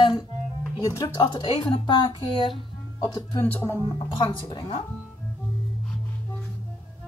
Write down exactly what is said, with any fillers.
En je drukt altijd even een paar keer op de punt om hem op gang te brengen.